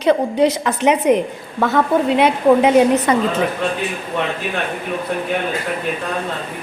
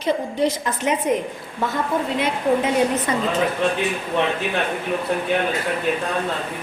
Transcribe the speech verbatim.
मुख्य उद्देश असल्याचे महापौर विनायक कोंडाल यांनी सांगितले. वाढती नागरिक लोकसंख्या लक्षात घेता नागरिक